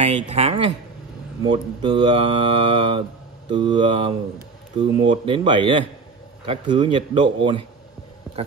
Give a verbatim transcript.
ngày tháng này, một từ từ từ một đến bảy này, các thứ nhiệt độ này, các